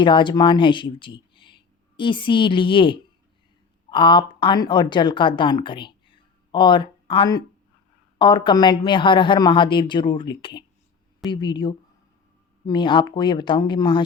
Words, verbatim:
विराजमान है शिव जी, इसीलिए आप अन्न और जल का दान करें और अन्न और कमेंट में हर हर महादेव ज़रूर लिखें। पूरी वीडियो में आपको ये बताऊंगी महा